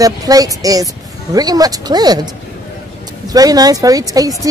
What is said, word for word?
The plate is pretty much cleared. It's very nice, very tasty.